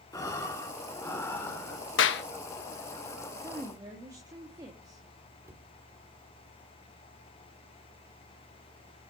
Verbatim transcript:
Tell me where your strength is.